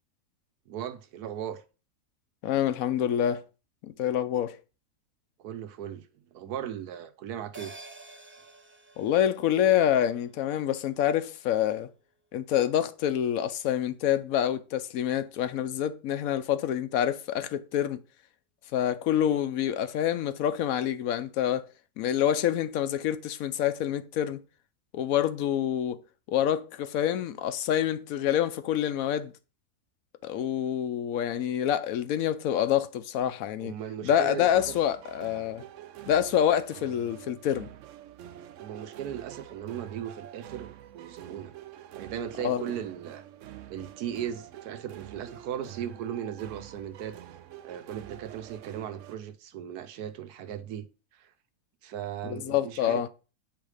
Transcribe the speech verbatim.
وجدي ايه الاخبار؟ تمام الحمد لله. انت ايه الاخبار؟ كله فل. اخبار الكليه معاك ايه؟ والله الكلية يعني تمام، بس انت عارف آه، انت ضغط الاسايمنتات بقى والتسليمات، واحنا بالذات ان احنا الفترة دي انت عارف في اخر الترم، فكله بيبقى فاهم متراكم عليك بقى. انت اللي هو شبه انت ما ذاكرتش من ساعة الميد ترم، وبرضو وراك فاهم assignment غالبا في كل المواد. ويعني لا الدنيا بتبقى ضغط بصراحة يعني. هما ده المشكله ده للاسف. أسوأ آه، ده أسوأ وقت في ال... في الترم. هما المشكله للاسف ان هما بيجوا في الاخر ويزنقونا. يعني دايما تلاقي اه. كل التي ايز في اخر في الاخر خالص يجوا كلهم ينزلوا اسايمنتات. كل الدكاتره مثلا يتكلموا على البروجكتس والمناقشات والحاجات دي. بالظبط فمش عارف. اه.